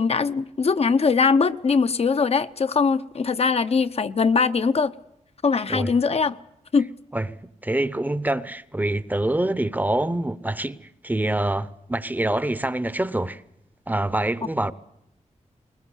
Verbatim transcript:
đã rút ngắn thời gian bớt đi một xíu rồi đấy, chứ không thật ra là đi phải gần ba tiếng cơ, không phải hai Ôi, tiếng rưỡi đâu. ôi, thế thì cũng căng. Bởi vì tớ thì có một bà chị, thì ờ, bà chị đó thì sang bên Nhật trước rồi. À, bà ấy cũng bảo